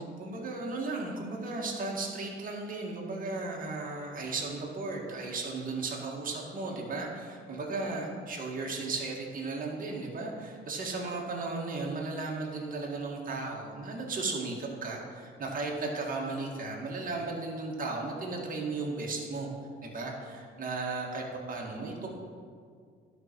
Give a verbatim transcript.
Kumbaga ano lang, kumbaga stand straight lang din. Kumbaga, ah, eyes on the board, eyes on dun sa kausap mo, 'di ba? Kumbaga, show your sincerity na lang din, 'di ba? Kasi sa mga panahon na 'yun, malalaman din talaga ng tao na nagsusumikap ka, na kahit nagkakamali ka, malalaman din ng tao na tina mo yung best mo, 'di ba? Na kahit papaano may